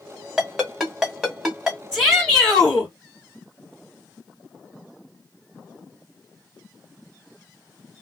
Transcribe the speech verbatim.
Damn you!